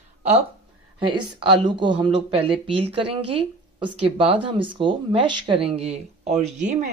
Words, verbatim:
अब इस आलू को हम लोग पहले पील करेंगे, उसके बाद हम इसको मैश करेंगे और ये